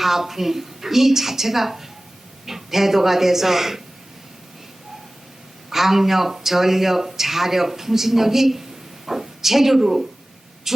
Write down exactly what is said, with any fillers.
아픔 이 자체가 대도가 돼서 광력, 전력, 자력, 통신력이 재료로